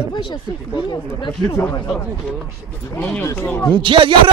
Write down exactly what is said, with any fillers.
Давай сейчас их. Ну нет, я